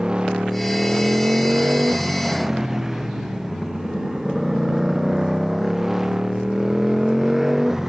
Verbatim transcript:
(no speech)